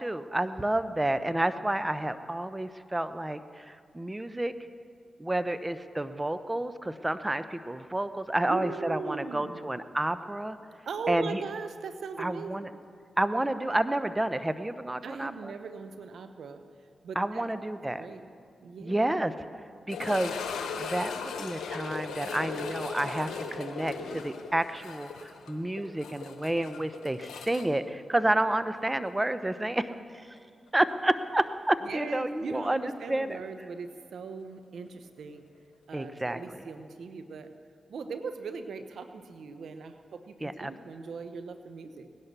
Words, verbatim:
do. I love that. And that's why I have always felt like music, whether it's the vocals, because sometimes people's vocals, I always said I want to go to an opera Oh and my he, gosh, that sounds I want to, amazing. I want to do, I've never done it. Have you ever gone to I an have opera? never gone to an opera, I but that want to do sounds that. great. Yeah. Yes, because that would be a time that I know I have to connect to the actual music and the way in which they sing it, because I don't understand the words they're saying. You know, Yeah, you you won't don't understand the understand it. words, but it's so interesting uh, to at least Exactly. see on T V. But well, it was really great talking to you, and I hope you Yeah, continue to enjoy your love for music.